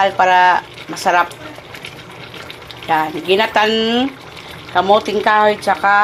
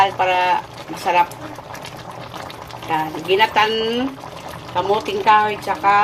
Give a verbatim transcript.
para masarap. Yan, ginatan, kamuting kahoy, tsaka